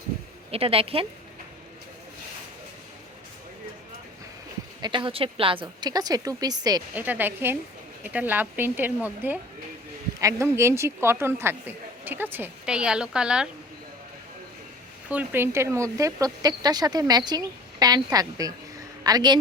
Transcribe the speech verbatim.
এটা দেখেন, এটা হচ্ছে প্লাজো, ঠিক আছে, টু পিস সেট। এটা দেখেন, এটা লাভ প্রিন্টের মধ্যে একদম গেঞ্জি কটন থাকবে, ঠিক আছে। এটা ইয়েলো কালার ফুল প্রিন্টের মধ্যে, প্রত্যেকটার সাথে ম্যাচিং প্যান্ট থাকবে আর গেঞ্জি